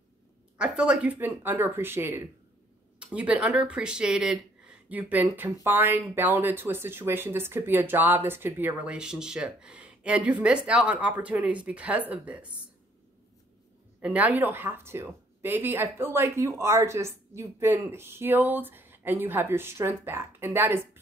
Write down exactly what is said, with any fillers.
I feel like you've been underappreciated. You've been underappreciated. You've been confined, bounded to a situation. This could be a job. This could be a relationship. And you've missed out on opportunities because of this. And now you don't have to. Baby, I feel like you are just, you've been healed and you have your strength back. And that is